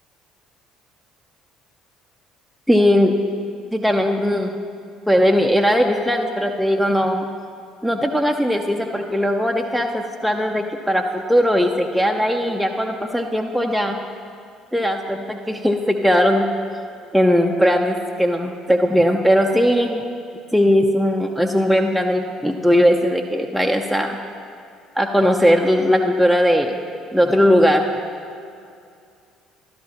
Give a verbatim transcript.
Sí, sí, también mm, fue de mi, era de mis planes, pero te digo, no, no te pongas indecisa porque luego dejas esos planes de que para futuro y se quedan ahí y ya cuando pasa el tiempo ya te das cuenta que se quedaron en planes que no se cumplieron. Pero sí, sí, es un, es un buen plan el, el tuyo ese de que vayas a, a conocer la cultura de, de otro lugar.